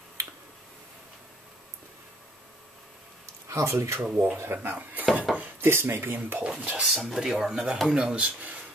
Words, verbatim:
Half a litre of water now. This may be important to somebody or another, who knows.